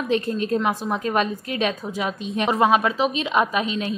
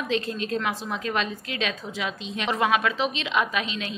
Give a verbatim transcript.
देखेंगे कि मासूमा के वालिद की डेथ हो जाती है और वहाँ पर तौकीर आता ही नहीं।